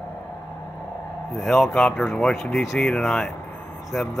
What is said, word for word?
The helicopters in Washington, D C tonight. seven